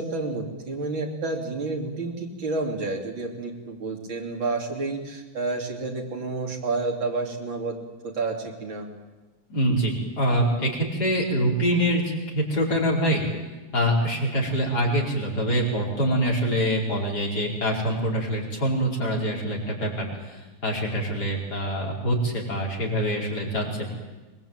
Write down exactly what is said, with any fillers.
তার মধ্যে মানে একটা দিনের রুটিন ঠিক কিরকম যায়? যদি আপনি একটু বলতেন বা আসলেই আ সেখানে কোনো সহায়তা বা সীমাবদ্ধতা আছে কিনা? উম জি। আ এক্ষেত্রে রুটিনের যে ক্ষেত্রটা না ভাই, আ সেটা আসলে আগে ছিল। তবে বর্তমানে আসলে বলা যায় যে আ সম্পূর্ণ আসলে ছন্নছাড়া যে আসলে একটা ব্যাপার, আ সেটা আসলে আ হচ্ছে বা সেভাবে আসলে যাচ্ছে।